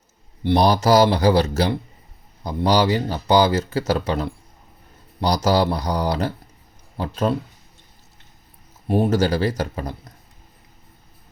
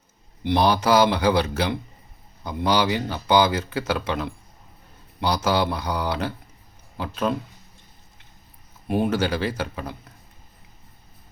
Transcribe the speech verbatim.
மாதாமக வர்க்கம் அம்மாவின் அப்பாவிற்கு தர்ப்பணம். மாதாமகான மற்றும் மூன்று தடவை தர்ப்பணம்.